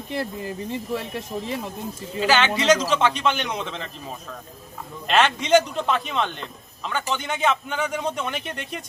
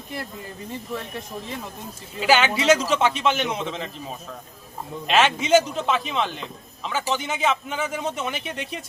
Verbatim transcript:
বিনীত গোয়েলকে সরিয়ে নতুন সিপিও এটা এক ঢিলে দুটো পাখি মারলেন মমতা ব্যানার্জি মহাশয়, এক ঢিলে দুটো পাখি মারলেন। আমরা কদিন আগে আপনাদের মধ্যে অনেকে দেখিয়েছি